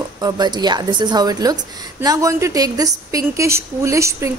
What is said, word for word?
uh, but yeah, this is how it looks. Now going to take this pinkish coolish pink